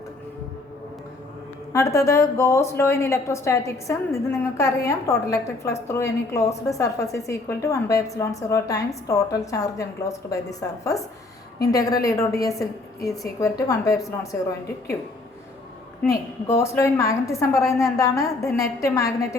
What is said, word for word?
അടുത്തത് goes law in electrostatics. ഇത് നിങ്ങൾക്കറിയാം, total electric flux through any closed surface is equal to one by epsilon zero times total charge enclosed by the surface. Integral E dot D S is equal to one by epsilon zero into Q. ഇനി goes law in magnetism പറയുന്നത് എന്താണ്? The net magnetic